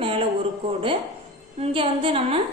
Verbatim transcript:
மேலே ஒரு கோடு. இங்கே வந்து நம்ம